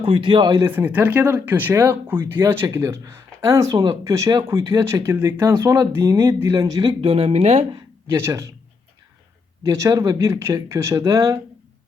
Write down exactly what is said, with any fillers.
kuytuya ailesini terk eder. Köşeye kuytuya çekilir. En sona köşeye kuytuya çekildikten sonra dini dilencilik dönemine geçer. Geçer ve bir köşede